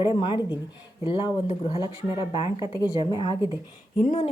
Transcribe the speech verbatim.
ಕಡೆ ಮಾಡಿದ್ದೀವಿ. ಎಲ್ಲ ಒಂದು ಗೃಹಲಕ್ಷ್ಮಿಯರ ಬ್ಯಾಂಕ್ ಖಾತೆಗೆ ಜಮೆ ಆಗಿದೆ. ಇನ್ನು